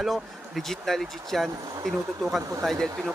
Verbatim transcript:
Legit na legit yan, tinututukan po tayo dahil